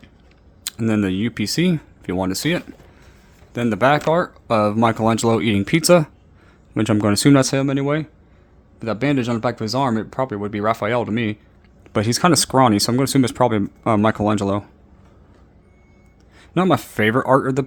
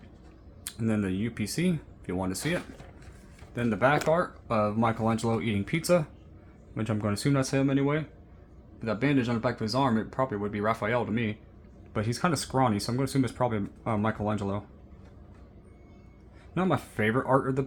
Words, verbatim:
And then the U P C, if you want to see it. Then the back art of Michelangelo eating pizza, which I'm going to assume that's him anyway. With that bandage on the back of his arm, it probably would be Raphael to me. But he's kind of scrawny, so I'm going to assume it's probably uh, Michelangelo. Not my favorite art of the